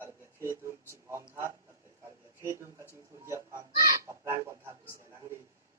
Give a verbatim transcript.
karya khedum sing om tha karya khedum kacing purja pang papran kon tha se lang di